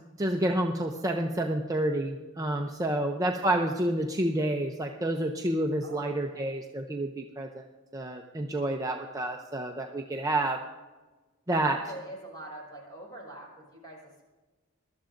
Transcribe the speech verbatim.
Doesn't get home till seven, seven thirty, um, so that's why I was doing the two days, like, those are two of his lighter days, so he would be present to enjoy that with us so that we could have that. So it is a lot of, like, overlap with you guys'